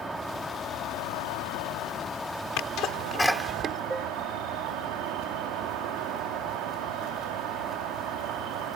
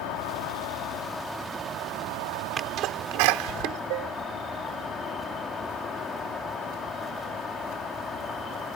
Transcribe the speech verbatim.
(no speech)